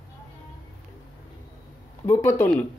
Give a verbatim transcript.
முப்பத்தொன்று.